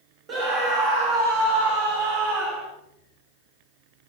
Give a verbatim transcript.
(no speech)